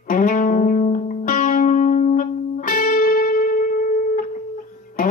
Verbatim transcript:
(no speech)